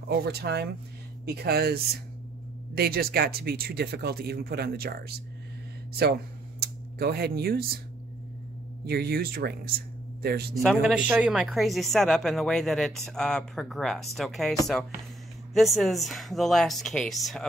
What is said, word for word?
over time because they just got to be too difficult to even put on the jars. So go ahead and use your used rings. There's so no I'm going to show you my crazy setup and the way that it uh, progressed. Okay, so this is the last case of